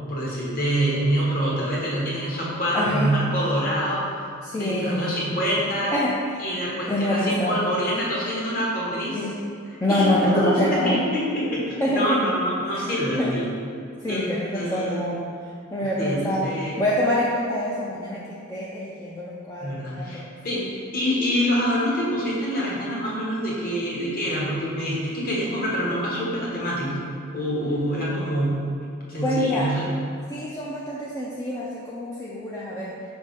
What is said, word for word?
por decirte, mi otro hotel de hotel tienen esos cuadros en Ajá. blanco dorado de Sí. años cincuenta y la cuestión así Demasiado. polvorienta, entonces en una con gris. Y No, no, no, como que no. no, no, no, no sirve la verdad. Sí, tienes razón, Este, no, no, no había sí, pensado. sí. Voy a tomar en cuenta eso mañana que esté eligiendo los cuadros, ¿Verdad? fíjate. Sí, Sí. y y los adornos que pusiste en la ventana, más o menos, ¿de qué de qué eran? Porque me dijiste que querías comprar, pero nunca supe la temática, o o eran como Pues sencillos, no mira, sé. sí, son bastante sencillos, así como figuras, a ver